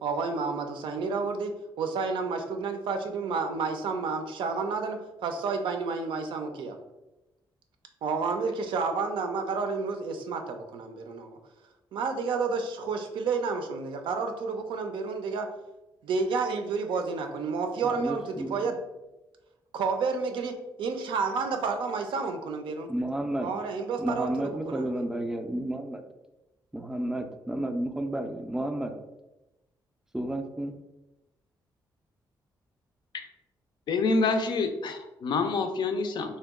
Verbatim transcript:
آقای محمد حسینی را آوردی، حسین هم مشکوک نکرد، فقط شدیم میثم همچون شهروند ندارم، پس سایت بین من میثم و کیه؟ آقا امیر که شهروندم، من قرار امروز اسمت بکنم بیرون. آقا من دیگه داداش خوش پلی نمیشم دیگه، قرار تو رو بکنم بیرون دیگه، دیگه اینجوری بازی نکنی. مافیا رو میارم تو دفاعیت کاور میگیری، این شهروند فردا میثم میکنم بیرون. محمد آره امروز قرار محمد میخواد من برگردم. محمد محمد محمد میخوام برگردم. محمد صحبت کن. ببین بخشی من مافیا نیستم.